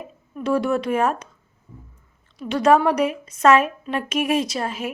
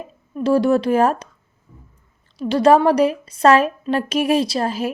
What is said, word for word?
दूध ओतूयात. दुधामध्ये साय नक्की घ्यायची आहे.